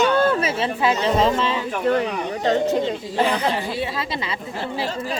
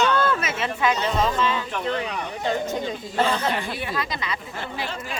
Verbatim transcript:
Mấy anh sao chờ họ mà chơi tự chơi được thì hai cái nạp trong này cũng